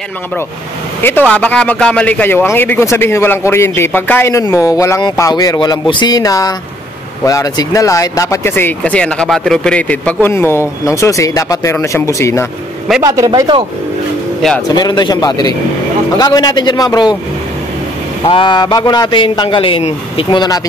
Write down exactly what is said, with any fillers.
Yan mga bro. Ito ah, baka magkamali kayo. Ang ibig kong sabihin walang kuryente. Pagkainon mo, walang power, walang busina, wala rin signal light. Dapat kasi, kasi yan, naka-battery operated. Pag on mo ng susi, dapat meron na siyang busina. May battery ba ito? Yan, so meron daw siyang battery. Ang gagawin natin dyan mga bro, uh, bago natin tanggalin, tik muna natin